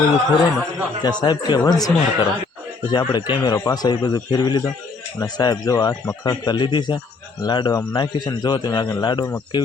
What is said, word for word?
એવું ફરે ને ત્યાં સાહેબ કે વન્સ મોર કરો. પછી આપણે કેમેરો પાછો એ બધું ફેરવી લીધો અને સાહેબ જો હાથમાં ખખ લીધી છે, લાડવામાં નાખી છે ને જો તમે આગળ લાડવામાં કેવી